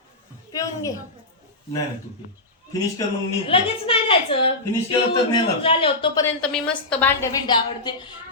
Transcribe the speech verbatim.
पिऊन घे. नाही नाही तू पी. फिनिश कर मग. मी लगेच नाही जायचं. फिनिश केलं तर नाही झाले तोपर्यंत मी मस्त भांड्या बिंड्या आवडते